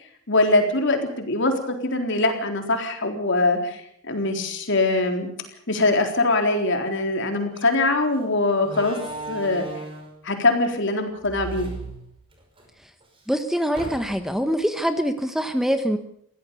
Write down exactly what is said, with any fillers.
والّا طول الوقت بتبقي واثقة كده إن لأ أنا صح ومش مش هيأثّروا عليَّ، أنا أنا مقتنعة وخلاص هاكمّل في اللي أنا مقتنعة بيه؟ بُصّي، أنا هاقول لِك على حاجة، هو ما فيش حد بيكون صح مية في المِيّة